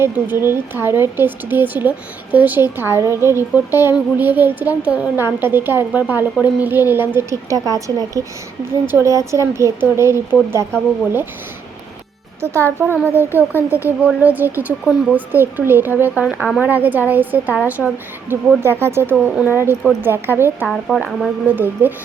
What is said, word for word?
দুজনেরই thyroid test দিয়েছিল, তো সেই থাইরয়েডের রিপোর্টটাই আমি গুলিয়ে ফেলছিলাম। তো নামটা দেখে আরেকবার ভালো করে মিলিয়ে নিলাম যে ঠিকঠাক আছে নাকি। দিন চলে যাচ্ছিলাম ভেতরে রিপোর্ট দেখাবো বলে। তো তারপর আমাদেরকে ওখান থেকে বললো যে কিছুক্ষণ বসতে, একটু লেট হবে, কারণ আমার আগে যারা এসে তারা সব রিপোর্ট দেখাচ্ছে, তো ওনারা রিপোর্ট দেখাবে তারপর আমারগুলো দেখবে।